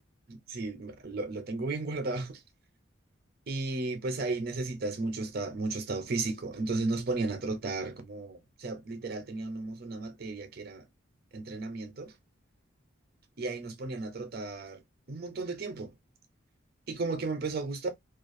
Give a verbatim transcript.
Sí, lo, lo tengo bien guardado. Y pues ahí necesitas mucho, esta- mucho estado físico. Entonces nos ponían a trotar como, o sea, literal teníamos una materia que era entrenamiento y ahí nos ponían a trotar un montón de tiempo. Y como que me empezó a gustar.